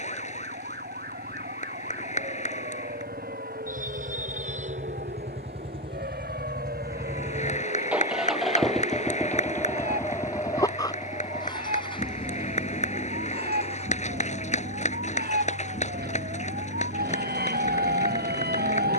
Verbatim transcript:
(no speech)